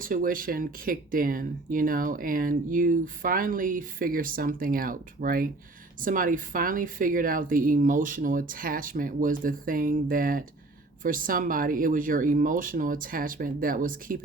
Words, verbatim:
intuition kicked in, you know, and you finally figure something out, right? Somebody finally figured out the emotional attachment was the thing that, for somebody, it was your emotional attachment that was keeping